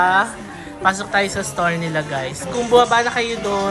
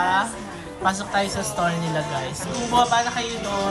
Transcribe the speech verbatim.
Pasok tayo sa store nila guys. Kung bumaba na kayo doon,